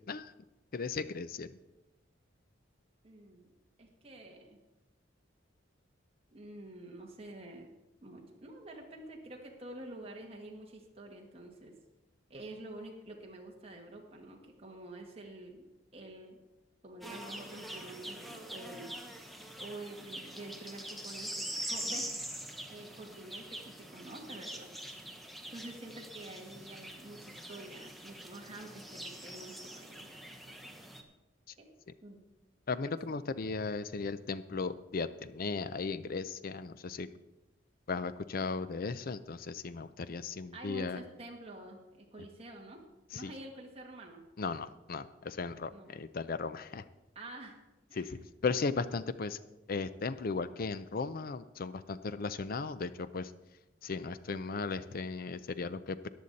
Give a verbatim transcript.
Nada, crece, crece. Es que, mm, no sé, mucho. No, de repente creo que todos los lugares hay mucha historia, entonces es lo único, lo que me gusta de Europa, ¿no? Que como es el, el como decimos nosotros, el, el, el primer componente, el continente que se conoce, ¿verdad? Entonces siento que ahí hay mucha historia, mucho más antes de lo que Sí. A mí lo que me gustaría sería el templo de Atenea, ahí en Grecia. No sé si has escuchado de eso, entonces sí me gustaría así un hay muchos día. templos, el Coliseo, ¿no? ¿No es ahí Sí, el Coliseo romano? no, no, no, eso en Roma, No. en Italia, Roma. Ah, Sí, sí. Pero sí hay bastante, pues, eh, templo, igual que en Roma, son bastante relacionados. De hecho, pues, si no estoy mal, este sería lo que